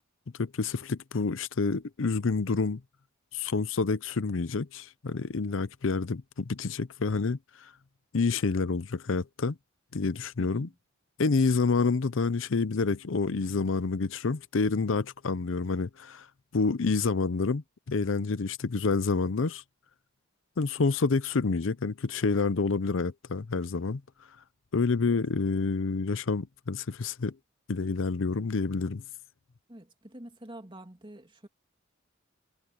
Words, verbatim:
Bu depresiflik, bu işte üzgün durum sonsuza dek sürmeyecek. Hani illaki bir yerde bu bitecek ve hani iyi şeyler olacak hayatta diye düşünüyorum. En iyi zamanımda da hani şeyi bilerek o iyi zamanımı geçiriyorum ki değerini daha çok anlıyorum. Hani bu iyi zamanlarım, eğlenceli işte güzel zamanlar hani sonsuza dek sürmeyecek. Hani kötü şeyler de olabilir hayatta her zaman. Öyle bir e, yaşam felsefesi ile ilerliyorum diyebilirim. Evet, bir de mesela bende şöyle